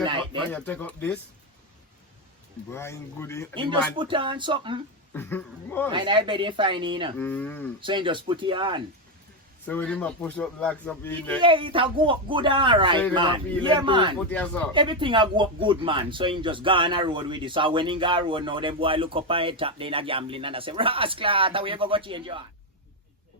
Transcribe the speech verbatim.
like that. Can you take up this? Brian Goody. You just put on something. And I bet you find it, you know. Mm. So you just put it on. So when you push up like something. Yeah, it will go up good alright, so man. Yeah, man. Everything will go up good, man. So you just go on a road with it. So when you go on a road now, them boy look up on the top, then a gambling and I say, Rascal, how you go change your